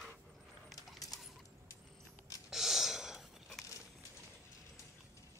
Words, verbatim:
(no speech)